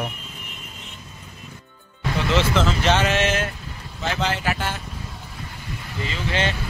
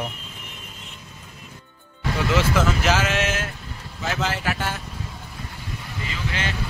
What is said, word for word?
तो दोस्तों हम जा रहे हैं, बाय बाय टाटा। ये युग है।